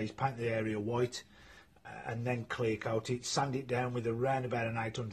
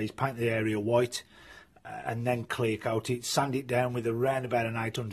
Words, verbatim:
is paint the area white uh, and then clear coat it, sand it down with around about an eight hundred